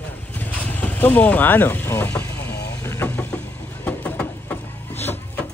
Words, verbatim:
Ito mo nga ano. Oh.